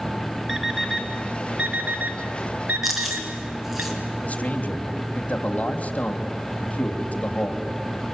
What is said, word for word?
The stranger picked up a large stone and threw it into the hole.